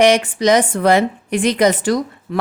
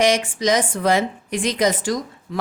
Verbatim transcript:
x plus one is equals to